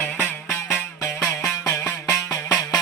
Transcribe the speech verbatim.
(no speech)